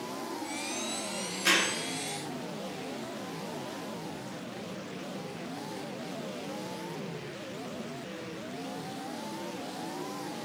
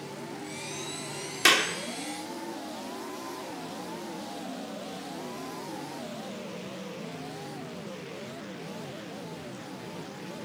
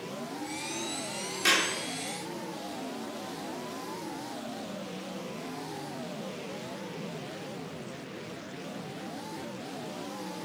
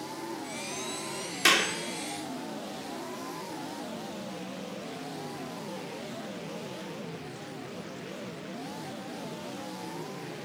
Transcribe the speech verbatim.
(no speech)